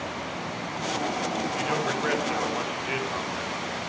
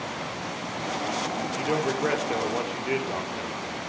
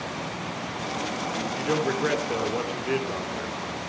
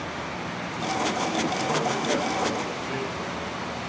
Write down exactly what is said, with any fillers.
You don't regret what you did.